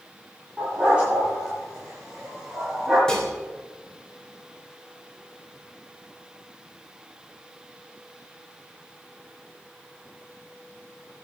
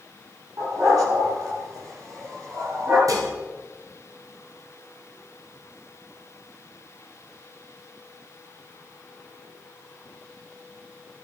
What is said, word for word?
(no speech)